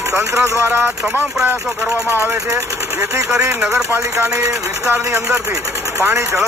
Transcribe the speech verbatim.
તંત્ર દ્વારા તમામ પ્રયાસો કરવામાં આવે છે જેથી કરી નગરપાલિકાની વિસ્તારની અંદરથી પાણી ઝડપ